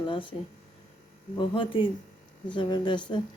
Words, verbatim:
अल्लाह से बहुत ही ज़बरदस्त